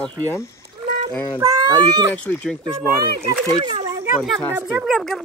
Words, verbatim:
p m and uh, you can actually drink this water. It tastes fantastic.